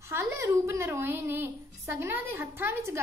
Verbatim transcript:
ਹਲ ਰੂਪ ਨਰੋਏ ਨੇ ਸਗਨਾਂ ਦੇ ਹੱਥਾਂ ਵਿੱਚ